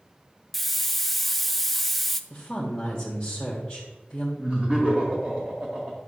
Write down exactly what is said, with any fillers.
The fun lies in the search. The um